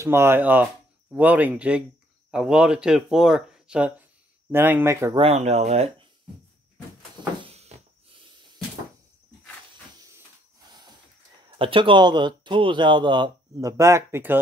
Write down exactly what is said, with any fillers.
my uh, welding jig. I weld it to the floor so then I can make a ground out of that. I took all the tools out of the, the back because